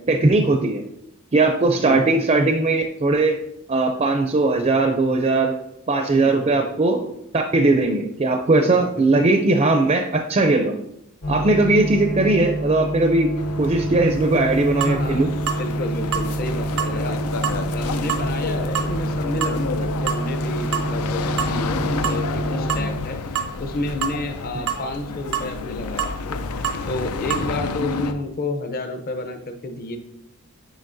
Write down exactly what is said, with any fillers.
Technique होती है कि आपको स्टार्टिंग स्टार्टिंग में थोड़े पाँच सौ, हजार, दो हजार, पांच हजार रुपए आपको ताकि दे देंगे कि आपको ऐसा लगे कि हाँ मैं अच्छा खेल रहा हूँ। आपने कभी ये चीजें करी है, मतलब आपने कभी कोशिश किया है इसमें कोई आईडी बनाओ या खेलूं? बिल्कुल बिल्कुल सही बात है। आपका हमने बनाया है, तो सामने लगभग हमने भी लगभग फिटनेस टैग है, उसमें हमने पाँच सौ रुपये अपने लगाया। तो एक बार तो हमने उनको हजार रुपये बना करके दिए,